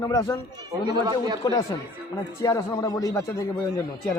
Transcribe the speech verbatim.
নম্বর আসন নম্বর হচ্ছে উৎকট আসন, মানে চেয়ার আসন আমরা বলি বাচ্চাদেরকে বোঝানোর জন্য চেয়ার